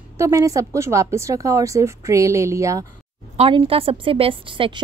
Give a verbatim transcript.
तो मैंने सब कुछ वापस रखा और सिर्फ ट्रे ले लिया। और इनका सबसे बेस्ट सेक्शन